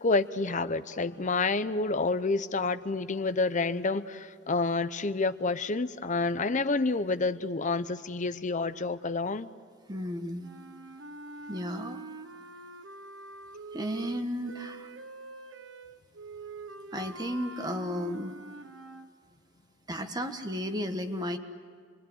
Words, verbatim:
quirky habits. Like mine would always start meeting with a random uh, trivia questions, and I never knew whether to answer seriously or joke along. Hmm. Yeah. And I think um, that sounds hilarious. Like my